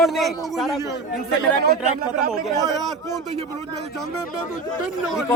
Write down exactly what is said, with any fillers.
इनसे मेरा कॉन्ट्रैक्ट खत्म हो गया यार। कौन था ये बलोच? मैं तो जानता हूं, मैं तो